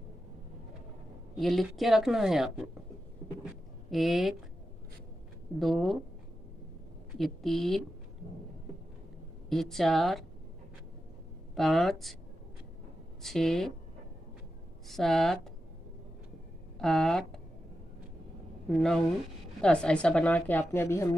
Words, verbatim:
ये लिख के रखना है आपने। एक, दो, ये तीन, ये चार, पाँच, छ, सात, आठ, नौ, दस, ऐसा बना के आपने अभी हम